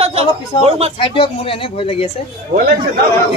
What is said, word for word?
অলপ পিছত সাইড দিয়ক, মোৰ এনে ভয় লাগি আছে। ভয় লাগিছে